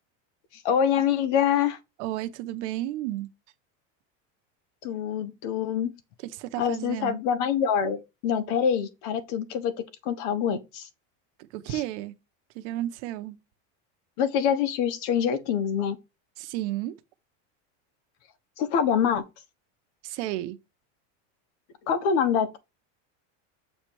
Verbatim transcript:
Oi, amiga. Oi, tudo bem? Tudo. O que que você tá Ah, você não fazendo? sabe da maior. Não, peraí. Para tudo que eu vou ter que te contar algo antes. O quê? O que que aconteceu? Você já assistiu Stranger Things, né? Sim, Você sabe a Max? sei. Qual que é o nome da...